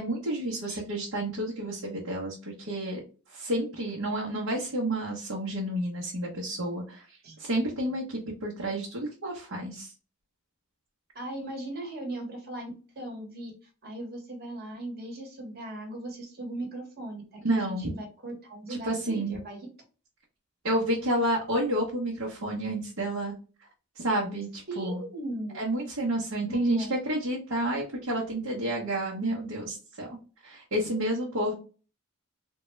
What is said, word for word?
É muito difícil você acreditar em tudo que você vê delas, porque sempre não é não vai ser uma ação genuína, assim, da pessoa. Sempre tem uma equipe por trás de tudo que ela faz. Ah, imagina a reunião para falar, então, Vi, aí você vai lá, em vez de sugar a água, você suga o microfone, tá? Que a Não, gente vai cortar o tipo Darth assim, Vader, vai irritar. eu vi que ela olhou pro microfone antes dela, sabe, tipo, Sim, é muito sem noção. E tem gente que é. acredita: "Ai, porque ela tem T D A H", meu Deus do céu. Esse mesmo povo